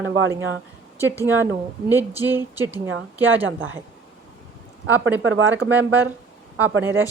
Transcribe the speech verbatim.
ਵਾਲੀਆਂ ਚਿੱਠੀਆਂ ਨੂੰ ਨਿੱਜੀ ਚਿੱਠੀਆਂ ਕਿਹਾ ਜਾਂਦਾ ਹੈ। ਆਪਣੇ ਪਰਿਵਾਰਕ ਮੈਂਬਰ, ਆਪਣੇ